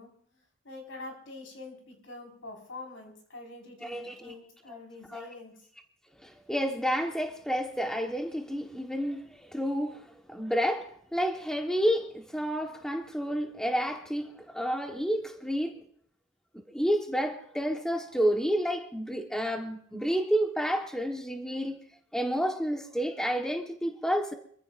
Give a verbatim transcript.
like adaptation become performance, identity becomes a resilience. Yes, dance express the identity even through breath, like heavy, soft, control, erratic. Uh, each breath, each breath tells a story. Like bre- uh, breathing patterns reveal emotional state, identity pulse.